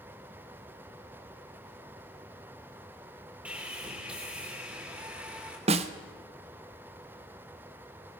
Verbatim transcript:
(no speech)